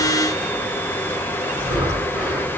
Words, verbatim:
(no speech)